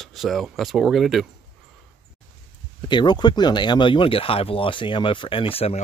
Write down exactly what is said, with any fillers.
So that's what we're going to do. Okay, real quickly on ammo, you want to get high velocity ammo for any semi